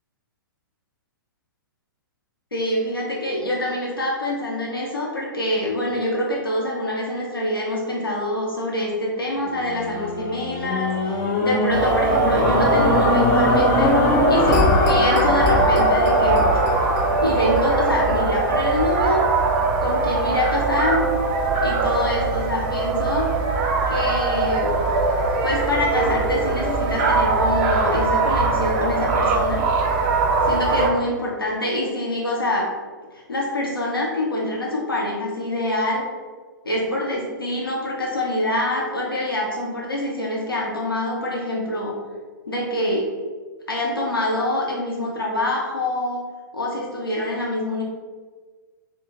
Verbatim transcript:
Sí, fíjate que yo también estaba pensando en eso porque, bueno, yo creo que todos alguna vez en nuestra vida hemos pensado sobre este tema, o sea, de las almas gemelas. De pronto, por ejemplo, yo no tengo novio actualmente y si pienso de repente de que iré con, o sea, me iré a poner de novia, con quién me iré a casar y todo esto, o sea, pienso que pues para casarte sí necesitas tener como esa conexión con esa persona. Siento que es muy importante y sí digo, o sea, las personas que encuentran a su pareja así ideal, ¿es por destino, por casualidad o en realidad son por decisiones que han tomado, por ejemplo, de que hayan tomado el mismo trabajo o si estuvieron en la misma universidad?